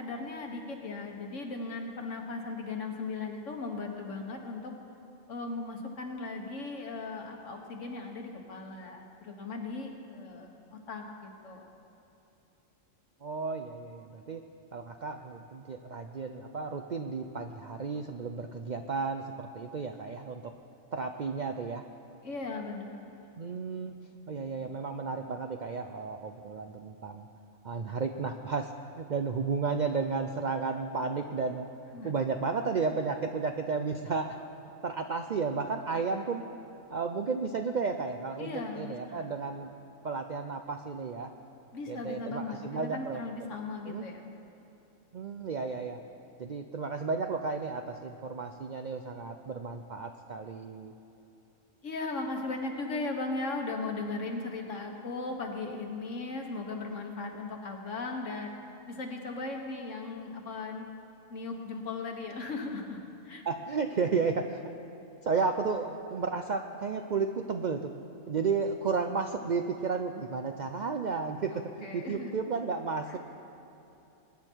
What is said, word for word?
Kadarnya dikit ya, jadi dengan pernafasan tiga enam sembilan itu membantu banget untuk uh, memasukkan lagi uh, apa oksigen yang ada di kepala, terutama di uh, otak gitu. Oh iya iya, berarti kalau kakak rajin apa rutin di pagi hari sebelum berkegiatan seperti itu ya kak ya untuk terapinya tuh ya? Iya benar. Hmm, oh iya iya, memang menarik banget ya kak ya uh, obrolan tentang narik nafas dan hubungannya dengan serangan panik dan uh, banyak banget tadi ya penyakit-penyakit yang bisa teratasi ya, bahkan ayam pun uh, mungkin bisa juga ya kak ya kalau iya, untuk ini ya kan dengan pelatihan napas ini ya. Bisa, gitu, bisa terima kasih banyak kan kurang lebih sama gitu ya. Hmm, ya ya ya. Jadi terima kasih banyak loh kak ini atas informasinya nih, sangat bermanfaat sekali. Iya, makasih banyak juga ya Bang ya udah mau dengerin cerita aku pagi ini. Semoga bermanfaat untuk Abang dan bisa dicobain nih yang apa niup jempol tadi ya. Iya iya iya. Soalnya aku tuh merasa kayaknya kulitku tebel tuh. Jadi kurang masuk di pikiranku gimana caranya gitu. Okay. Ditiup-tiup kan nggak masuk.